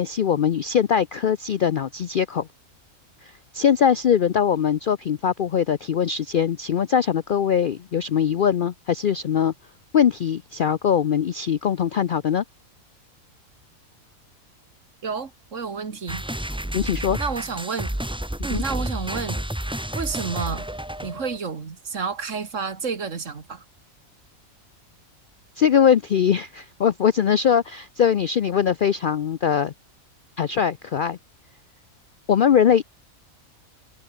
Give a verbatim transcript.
联系我们与现代科技的脑机接口。现在是轮到我们作品发布会的提问时间，请问在场的各位有什么疑问吗？还是有什么问题想要跟我们一起共同探讨的呢？有，我有问题。你请说。那我想问，嗯，那我想问，为什么你会有想要开发这个的想法？这个问题，我我只能说，这位女士你问的非常的坦率可爱。我们人类